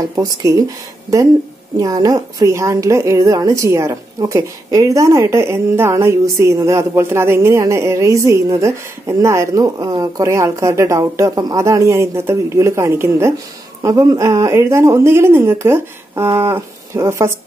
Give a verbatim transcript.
Type of scale. Then ഞാൻ free handle എഴുതുകയാണ് ചെയ്യാറ്. ഓക്കെ, എഴുതാനായിട്ട് എന്താണ് യൂസ് ചെയ്യുന്നത്, അതുപോലെ തന്നെ അതെങ്ങനെയാണ് എറേസ് ചെയ്യുന്നത് എന്നായിരുന്നു കുറെ ആൾക്കാരുടെ ഡൗട്ട്. അപ്പം അതാണ് ഞാൻ ഇന്നത്തെ വീഡിയോയിൽ കാണിക്കുന്നത്. അപ്പം എഴുതാൻ ഒന്നുകിൽ നിങ്ങൾക്ക് ഫസ്റ്റ്